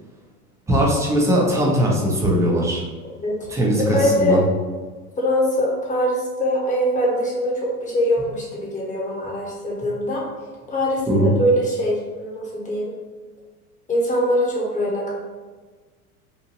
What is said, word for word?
Paris için mesela tam tersini söylüyorlar. Temizlik açısından. Fransa, Paris'te Eiffel dışında çok bir şey yokmuş gibi geliyor bana araştırdığımda. Hı Paris'in de hı. böyle şey, nasıl diyeyim, insanları çok relax.